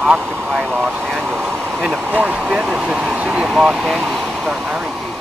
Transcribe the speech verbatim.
Occupy Los Angeles. And the Forest Business in the city of Los Angeles to start hiring people.